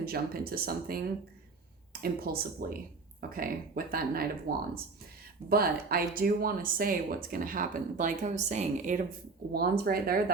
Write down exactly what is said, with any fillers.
jump into something impulsively, okay, with that Knight of Wands. But I do want to say what's going to happen. Like I was saying, Eight of Wands right there,